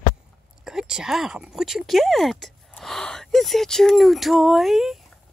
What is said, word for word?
Good job. What'd you get? Is that your new toy?